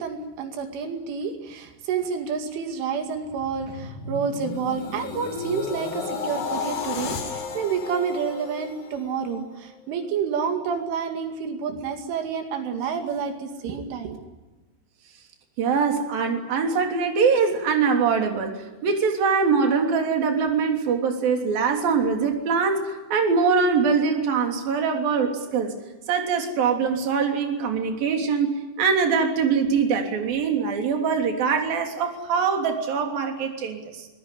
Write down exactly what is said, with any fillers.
uncertainty, since industries rise and fall, roles evolve, and what seems like a secure career today may become irrelevant tomorrow, making long term planning feel both necessary and unreliable at the same time. Yes, and uncertainty is unavoidable, which is why modern career development focuses less on rigid plans and more on building transferable skills such as problem solving, communication, and adaptability that remain valuable regardless of how the job market changes.